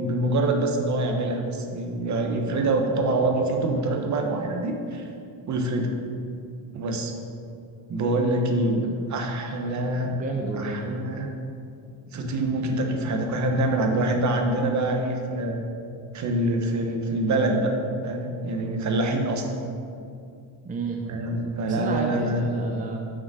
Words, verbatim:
بمجرد بس ان هو يعملها، بس يعني يفردها ويحطها مع بعض، يفردهم بطريقته بقى المعينه دي ويفردها بس. بقول لك ايه، احلى جامد والله. احلى فطير ممكن تاكله في حياتك. واحنا بنعمل عند واحد بقى عندنا بقى ايه في ال- في ال- في البلد بقى، فاهم؟ يعني فلاحين اصلا، امم فاهم؟ بس فلا انا لا لا عادي لا. انا